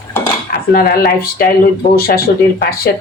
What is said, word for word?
আপনারা lifestyle with বউ শাশুড়ির পাশে